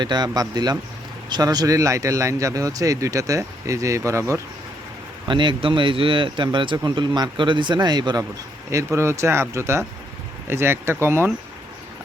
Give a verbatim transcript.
এটা বাদ দিলাম, সরাসরি লাইটের লাইন যাবে হচ্ছে এই দুইটাতে, এই যে এই বরাবর, মানে একদম এই যে টেম্পারেচার কন্ট্রোল মার্ক করে দিছে না, এই বরাবর। এরপরে হচ্ছে আর্দ্রতা, এই যে একটা কমন